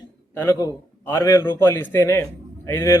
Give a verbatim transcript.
తనకు ఆరు వేల రూపాయలు ఇస్తేనే ఐదు వేల